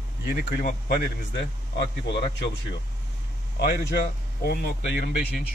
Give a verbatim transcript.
yeni klima panelimizde aktif olarak çalışıyor. Ayrıca on nokta yirmi beş inç